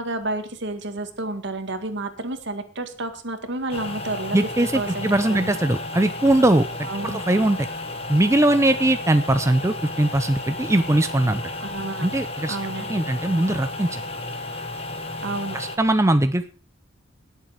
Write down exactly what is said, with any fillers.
బాగా బయటికి సేల్ చేసేస్తూ ఉంటారండి. అవి మాత్రమే సెలెక్టెడ్ స్టాక్స్ మాత్రమే వాళ్ళు అమ్ముతారు. ఇలా ఎట్టేసి ఫిఫ్టీ పర్సెంట్ పెట్టేస్తాడు. అవి ఎక్కువ ఉండవు. ఎక్కడికో ఫైవ్ ఉంటాయి. మిగిలినవన్నీ ఏంటి టెన్ పర్సెంట్ ఫిఫ్టీన్ పర్సెంట్ పెట్టి ఇవి కొనేసుకోండి అంటాడు. అంటే ఇక్కడ స్ట్రాటజీ ఏంటంటే ముందు రప్పించాలి. కస్టమర్‌ని మన దగ్గర